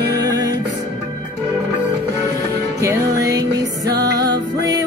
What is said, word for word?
killing me softly.